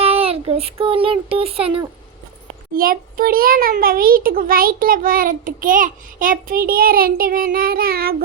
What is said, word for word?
இருக்கும். ஸ்கூலும் டியூஷனும் எப்படியோ நம்ம வீட்டுக்கு பைக்கில் போகிறதுக்கு எப்படியோ ரெண்டு மணி நேரம் ஆகும்.